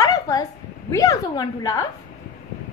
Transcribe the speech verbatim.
All of us, we also want to laugh.